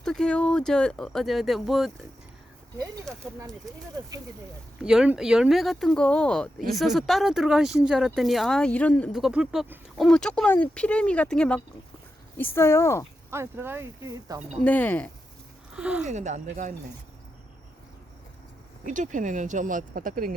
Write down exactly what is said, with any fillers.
어떡해요. 저, 어, 저, 저, 뭐. 배미가 겁나면서 이거도 숨겨내야지. 열, 열매 같은 거 있어서 따라 들어가신 줄 알았더니, 아, 이런, 누가 불법, 어머, 조그만 피레미 같은 게 막 있어요. 아니, 들어가 있긴 있다, 엄마. 네. 여기 근데 안 들어가 있네. 이쪽 편에는 저 엄마 바닥 끓인 게